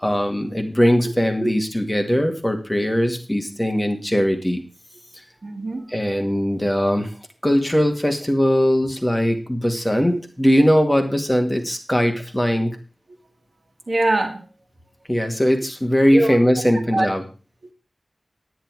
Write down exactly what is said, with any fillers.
Um, it brings families together for prayers, feasting, and charity. And um, cultural festivals like Basant. Do you know about Basant? It's kite flying. Yeah. Yeah, so it's very You famous in Punjab.